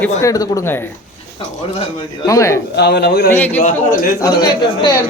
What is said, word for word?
Gift எடுத்து கொடுங்க. வாங்க அவங்க நமக்கு நீங்க கிஃப்ட் கொடுங்க, கிஃப்ட் எடுத்து